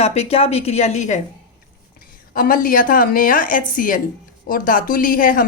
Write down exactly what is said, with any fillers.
यहाँ पे क्या अभिक्रिया ली है, अम्ल लिया था हमने यहाँ एच सी एल और धातु ली है हम